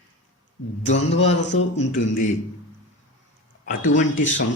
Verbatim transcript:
ద్వంద్వాలతో ఉంటుంది. అటువంటి సం